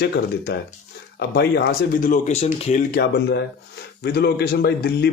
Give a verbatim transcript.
कर देता है। अब भाई यहाँ से विद लोकेशन खेल क्या बन रहा है, विद लोकेशन भाई दिल्ली